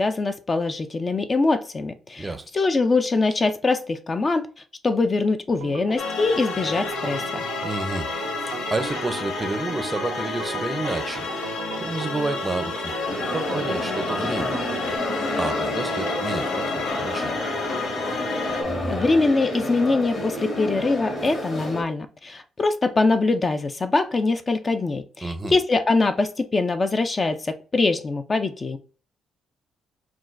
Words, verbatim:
связано с положительными эмоциями. Ясно. Все же лучше начать с простых команд, чтобы вернуть уверенность и избежать стресса. Мгм. А если после перерыва собака ведет себя иначе, или забывает навыки, как понять, что это время? А когда стоит менять подход к обучению? Временные изменения после перерыва– это нормально. Просто понаблюдай за собакой несколько дней. Мгм. Если она постепенно возвращается к прежнему поведению,